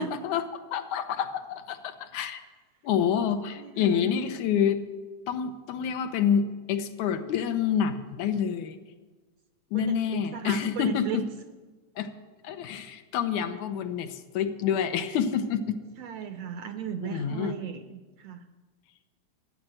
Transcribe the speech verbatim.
โอ้อย่างนี้นี่คือต้องต้องเรียกว่าเป็นเอ็กซ์เพรเรื่องหนังได้เลยบน แน่ Netflix นะคะบน Netflix ๆต้องย้ำว่าบน Netflix ด้วย ใช่ค่ะอันอื่น ไม่อืค่อยมค่ะ